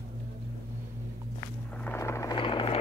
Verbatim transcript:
(no speech)